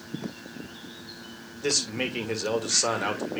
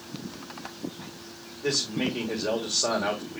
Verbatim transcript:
This is making his eldest son out to be